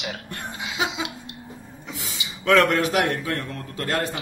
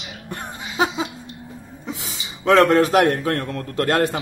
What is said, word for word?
Bueno, pero está bien, coño, como tutorial está